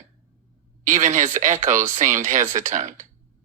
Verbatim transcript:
Even his echoes seemed hesitant.